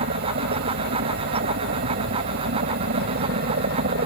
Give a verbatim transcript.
(no speech)